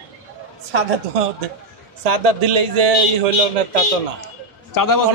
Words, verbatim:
সাদা তো সাদা দিলেই যে ই হইল না তা তো না। চাঁদাবাজ